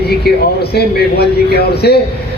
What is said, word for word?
जी की ओर से, मेघवाल जी की ओर से